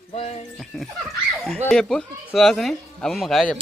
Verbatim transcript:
చెప్పు సుహాసిని అమ్మమ్మ హాయ్ చెప్పు.